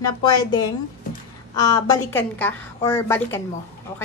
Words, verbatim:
na pwedeng uh, balikan ka or balikan mo. Okay?